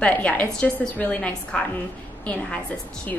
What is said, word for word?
But yeah, it's just this really nice cotton and it has this cute